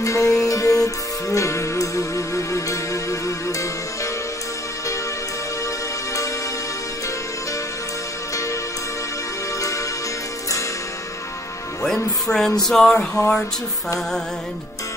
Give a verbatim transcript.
made it through. When friends are hard to find,